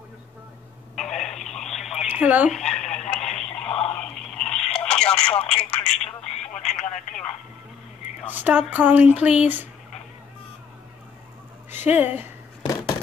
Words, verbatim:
Hello? Yeah, fucking Crystal. What you gonna do? Stop calling, please. Shit.